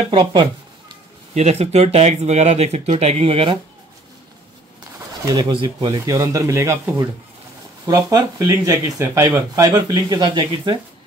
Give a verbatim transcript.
Proper ये देख सकते हो, टैग्स वगैरह देख सकते हो, टैगिंग वगैरह। ये देखो जिप क्वालिटी, और अंदर मिलेगा आपको हुड। प्रॉपर फिलिंग जैकेट्स है, फाइबर फाइबर फिलिंग के साथ जैकेट्स है।